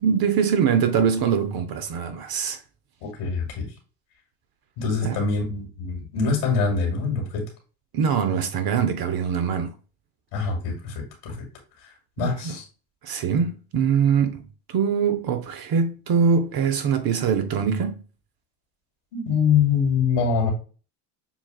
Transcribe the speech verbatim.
Difícilmente, tal vez cuando lo compras nada más. Ok, ok. Entonces también mm, no es tan grande, ¿no? El objeto. No, no es tan grande, cabría en una mano. Ah, ok, perfecto, perfecto. Vas. Sí. Mm, ¿tu objeto es una pieza de electrónica? Mm, no,